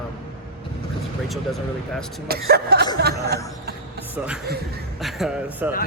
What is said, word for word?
Um, because Rachel doesn't really pass too much. So, um, so, uh, so